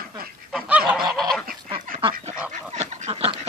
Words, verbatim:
(no speech)